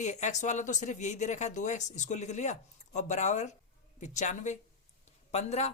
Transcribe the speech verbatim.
ये एक्स वाला तो सिर्फ यही दे रखा है दो एक्स, इसको लिख लिया और बराबर पचानवे। पंद्रह